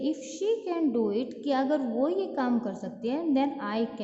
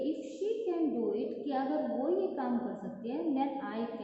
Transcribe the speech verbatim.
if she can do it, कि अगर वो ये काम कर सकती है, देन आई कैन